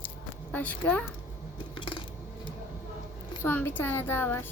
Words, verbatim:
Başka? Son bir tane daha var.